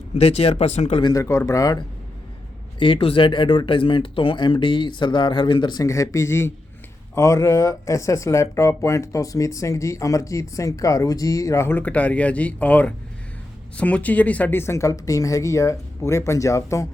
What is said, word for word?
ਦੇ chairperson Kulwinder Kaur Brar, A to Z advertisement ਤੋਂ M D ਸਰਦਾਰ Harvinder Singh happy ਜੀ, ਔਰ ਐਸ ਐਸ ਲੈਪਟਾਪ ਪੁਆਇੰਟ ਤੋਂ ਸਮੀਤ ਸਿੰਘ ਜੀ, ਅਮਰਜੀਤ ਸਿੰਘ ਘਾਰੂ ਜੀ, ਰਾਹੁਲ ਕਟਾਰੀਆ ਜੀ, ਔਰ ਸਮੁੱਚੀ ਜਿਹੜੀ ਸਾਡੀ ਸੰਕਲਪ ਟੀਮ ਹੈਗੀ ਆ ਪੂਰੇ ਪੰਜਾਬ ਤੋਂ।